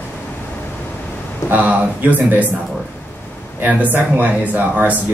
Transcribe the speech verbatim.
uh, using this network. And the second one is uh, R S U.